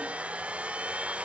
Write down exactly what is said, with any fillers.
(no speech)